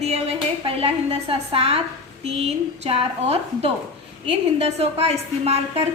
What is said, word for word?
दिए हुए हैं। पहला हिंदसा सात, तीन, चार और दो। इन हिंदसों का इस्तेमाल कर